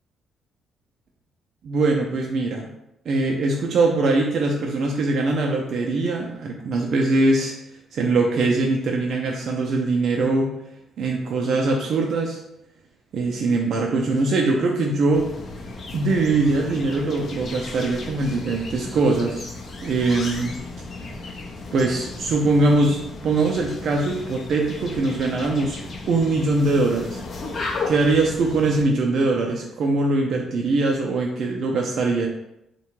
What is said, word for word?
Bueno, pues mira, eh, he escuchado por ahí que las personas que se ganan la lotería algunas veces se enloquecen y terminan gastándose el dinero en cosas absurdas. Eh, sin embargo, yo no sé, yo creo que yo dividiría el dinero, lo, lo gastaría como en diferentes cosas. Eh, pues supongamos, pongamos el caso hipotético que nos ganáramos un millón de dólares. ¿Qué harías tú con ese millón de dólares? ¿Cómo lo invertirías o en qué lo gastarías?